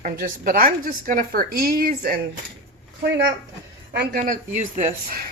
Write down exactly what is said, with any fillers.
I'm just, but I'm just gonna, for ease and clean up, I'm gonna use this.